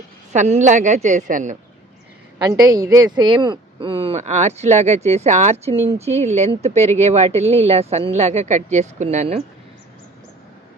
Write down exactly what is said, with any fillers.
సన్లాగా చేశాను. అంటే ఇదే సేమ్ ఆర్చ్ లాగా చేసి ఆర్చ్ నుంచి లెంత్ పెరిగే వాటిల్ని ఇలా సన్లాగా కట్ చేసుకున్నాను.